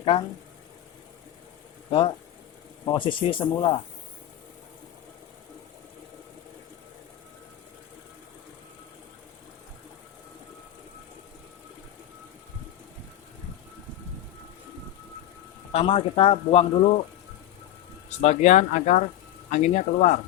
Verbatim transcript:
Tekan ke posisi semula. Pertama kita buang dulu sebagian agar anginnya keluar.